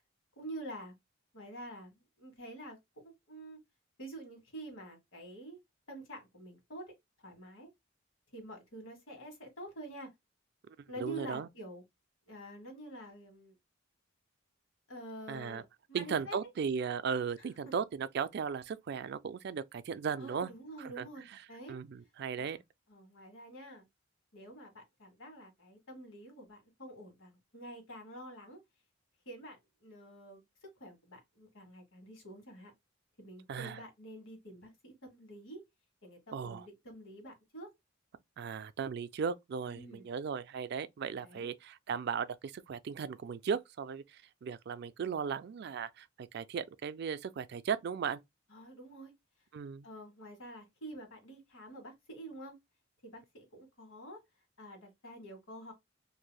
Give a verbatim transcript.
Cũng như là ngoài ra là, ừm, thấy là cũng, ưm, ví dụ như khi mà cái tâm trạng của mình tốt ấy, thoải mái thì mọi thứ nó sẽ sẽ tốt thôi nha. Ừm, Nó đúng như rồi là, đó. kiểu, ờ, nó như là, ừm ờ, À, tinh thần manifest tốt ấy. thì, ờ ừ, tinh thần tốt thì nó kéo theo là sức khỏe nó cũng sẽ được cải thiện dần, đúng Ờ, không? đúng rồi, đúng rồi. Đấy, Ừm, hay đấy. mà, ờ, ngoài ra nhá, nếu mà bạn cảm giác là cái tâm lý của bạn không ổn và ngày càng lo lắng, khiến bạn, ờ sức khỏe của bạn, ừm, càng ngày càng đi xuống chẳng hạn, thì mình khuyên À. bạn nên đi tìm bác sĩ tâm lý để người ta ổn Ồ. định tâm lý bạn trước. À, tâm lý trước, rồi, mình Ừm. nhớ rồi, hay đấy. Vậy là Đấy. phải đảm bảo được cái sức khỏe tinh thần của mình trước so với việc là mình cứ lo lắng là phải cải thiện cái v sức khỏe thể chất, đúng không bạn? Ờ, đúng rồi. Ừm. Ờ, ngoài ra là khi mà bạn đi khám ở bác sĩ, đúng không? Thì bác sĩ cũng có, à, đặt ra nhiều câu hỏi